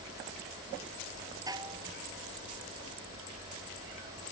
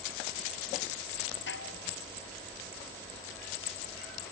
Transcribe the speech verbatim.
(no speech)